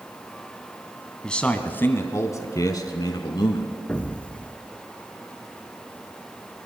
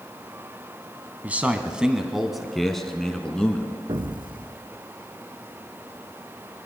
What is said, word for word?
Besides, the thing that holds the gas is made of aluminum.